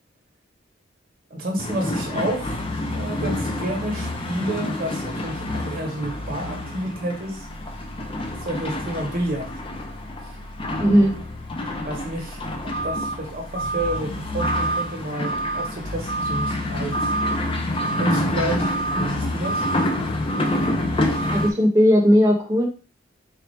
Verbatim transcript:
Ansonsten, was ich auch äh, ganz gerne spiele, was natürlich eher so eine Baraktivität ist, ist ja das Thema Billard. Mhm. Ich weiß nicht, ob das vielleicht auch was wäre, wo ich mir vorstellen könnte, mal auszutesten, so ein bisschen als Billard. Also ich finde Billard mega cool.